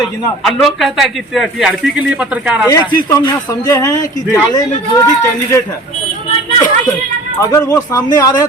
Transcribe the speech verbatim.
लोग कहता है कि टीआरपी के लिए पत्रकार आता है। एक चीज तो हम यहाँ समझे हैं कि जाले में जो भी कैंडिडेट है अगर वो सामने आ रहे हैं